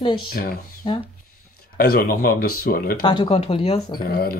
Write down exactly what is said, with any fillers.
Ja. Ja. Also nochmal, um das zu erläutern. Ach, du kontrollierst? Okay. Ja,